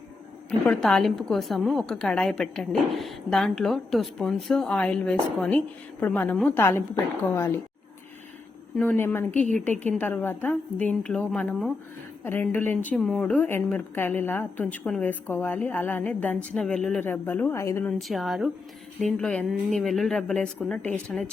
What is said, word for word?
ఇప్పుడు తాలింపు కోసము ఒక కడాయి పెట్టండి. దాంట్లో టూ స్పూన్స్ ఆయిల్ వేసుకొని ఇప్పుడు మనము తాలింపు పెట్టుకోవాలి. నూనె మనకి హీట్ ఎక్కిన తర్వాత దీంట్లో మనము రెండు నుంచి మూడు ఎండుమిరపకాయలు ఇలా తుంచుకొని వేసుకోవాలి. అలానే దంచిన వెల్లుల్లి రెబ్బలు ఐదు నుంచి ఆరు. దీంట్లో ఎన్ని వెల్లుల్లి రెబ్బలు వేసుకున్నా టేస్ట్ అనేది